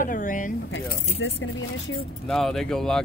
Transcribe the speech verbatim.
In. Okay. Yeah. Is this going to be an issue? No, they go lock.